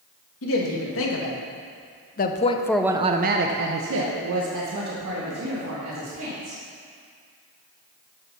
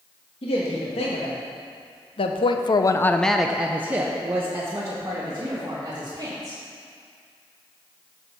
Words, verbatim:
He didn't even think of it. The point four one automatic at his hip was as much a part of his uniform as his pants.